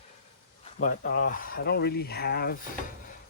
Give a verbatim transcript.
But uh, I don't really have